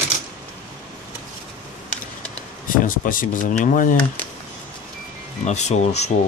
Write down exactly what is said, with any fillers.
Всем спасибо за внимание. На все ушло